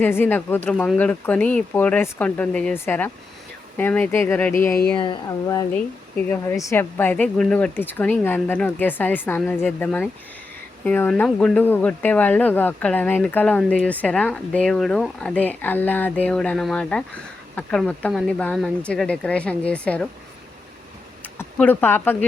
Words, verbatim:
చేసి నా కూతురు మంగడుక్కొని పౌడర్ వేసుకుంటుంది చూసారా. మేమైతే ఇక రెడీ అయ్యా అవ్వాలి. ఇక ఫ్రెష్ అప్ అయితే గుండు కొట్టించుకొని ఇంకా అందరం ఒకేసారి స్నానం చేద్దామని ఇక ఉన్నాం. గుండు కొట్టేవాళ్ళు అక్కడ వెనకాల ఉంది చూసారా దేవుడు, అదే అల్లా దేవుడు అన్నమాట. అక్కడ మొత్తం అన్నీ బాగా మంచిగా డెకరేషన్ చేశారు. అప్పుడు పాపకి